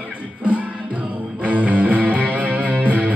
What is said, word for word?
(no speech)